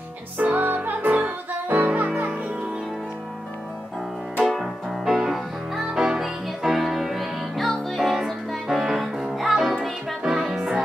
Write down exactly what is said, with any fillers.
and so run to the light. I will be here through the rain, over hills and valleys. I will be right by your side.